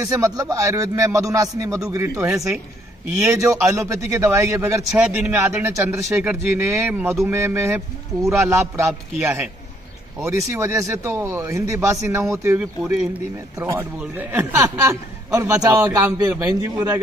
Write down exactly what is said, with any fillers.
से मतलब आयुर्वेद में मधुनाशिनी मधुगिरी तो है सही। ये जो एलोपैथी की दवाई के बगैर छह दिन में आदरणीय चंद्रशेखर जी ने मधुमेह में पूरा लाभ प्राप्त किया है और इसी वजह से तो हिंदी भाषी न होते हुए भी पूरे हिंदी में थ्रू आउट बोल रहे हैं और बचाओ काम फिर बहन जी पूरा